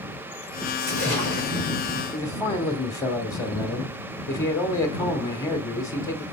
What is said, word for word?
He's a fine-looking fellow, said another. If he had only a comb and hair grease, he'd take a